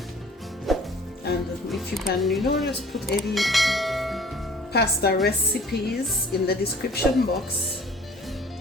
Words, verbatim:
And if you can, you know, just put any pasta recipes in the description box.